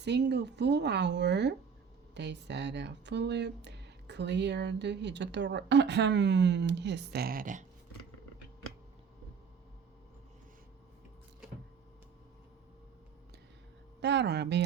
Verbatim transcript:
single full hour, they said. Philip cleared his throat. He said. That'll be